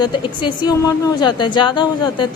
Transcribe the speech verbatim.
तो excessive amount में हो जाता है, ज़्यादा हो जाता है।